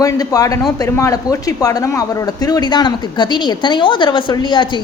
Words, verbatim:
புகழ்ந்து பாடணும், பெருமாளை போற்றி பாடணும், அவரோட திருவடி தான் நமக்கு கதின்னு எத்தனையோ தடவை சொல்லியாச்சு.